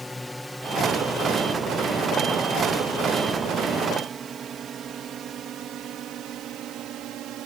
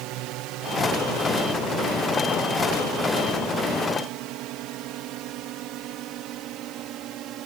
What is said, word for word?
(no speech)